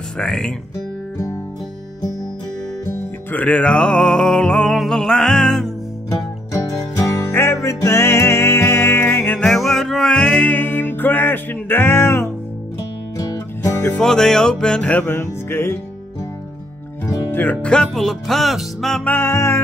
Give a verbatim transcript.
fame. You put it all on the line, everything, and there would rain crashing down before they opened heaven's gate. Did a couple of puffs, my mind